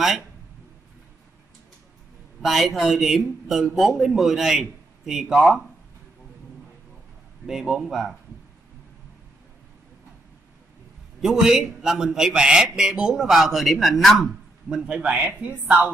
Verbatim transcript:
Tại thời điểm từ bốn đến mười này thì có B bốn vào. Chú ý là mình phải vẽ B bốn nó vào thời điểm là năm, mình phải vẽ phía sau